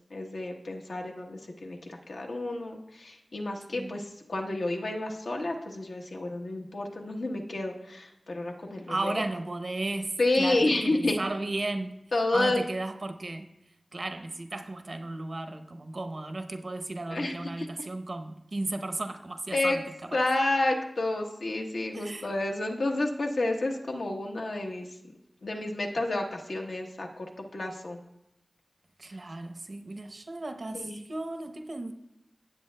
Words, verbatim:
es de pensar en dónde se tiene que ir a quedar uno. Y más que, Sí. pues, cuando yo iba, iba sola, entonces yo decía, bueno, no me importa en dónde me quedo, pero ahora con el Ahora bebé, no podés, claro, tenés que pensar sí, bien a dónde te todo, quedás porque, claro, necesitas como estar en un lugar como cómodo, no es que podés ir a dormir a una habitación con quince personas como hacías antes, capaz. exacto, sí, sí, justo eso. Entonces, pues esa es como una de mis, de mis metas de vacaciones a corto plazo. Claro, sí. Mira, yo de Sí. vacaciones estoy pensando.